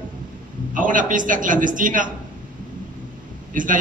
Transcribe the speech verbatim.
a una pista clandestina. Es la